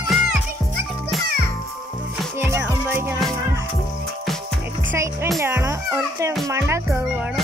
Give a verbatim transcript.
ഇങ്ങനെ അമ്പതിക്കണം എക്സൈറ്റ്മെന്റ് ആണ്. ഒരുത്തെ മണ്ട കയറുവാണ്.